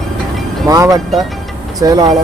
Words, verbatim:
மாவட்ட செயலாளர்